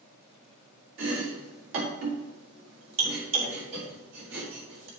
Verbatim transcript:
(no speech)